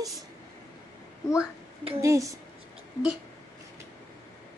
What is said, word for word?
What? This. This.